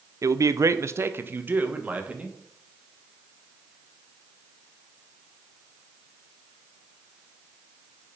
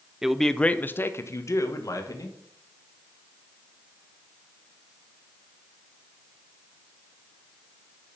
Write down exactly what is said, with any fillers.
It will be a great mistake if you do, in my opinion.